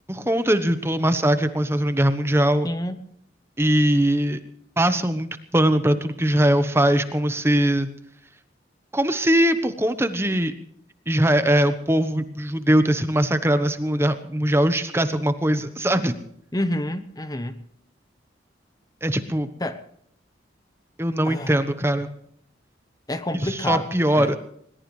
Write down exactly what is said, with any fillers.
por conta de todo o massacre que aconteceu na Segunda Guerra Mundial. Sim. E passam muito pano para tudo que Israel faz, como se, como se por conta de Israel, é, o povo judeu ter sido massacrado na Segunda Guerra Mundial justificasse alguma coisa, sabe? Uhum, uhum. É tipo, é. eu não é. entendo, cara. É complicado. E só piora.